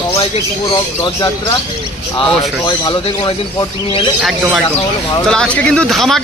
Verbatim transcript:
সবাইকে শুভ রথযাত্রা, আর সবাই ভালো থেকে অনেকদিন পর তুমি এলে একদম একদম। চলো আজকে কিন্তু ধামাকা